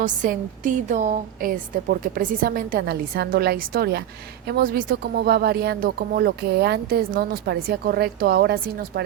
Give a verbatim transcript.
sentido, este, porque precisamente analizando la historia hemos visto cómo va variando, cómo lo que antes no nos parecía correcto ahora sí nos parece